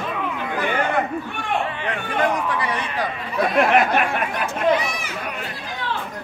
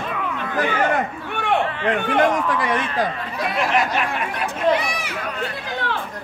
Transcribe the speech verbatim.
Pero sí me gusta calladita.